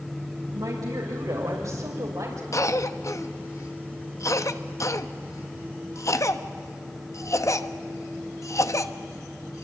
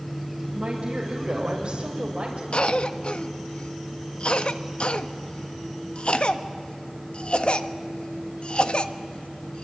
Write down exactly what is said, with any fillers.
My dear Udo, I was so delighted.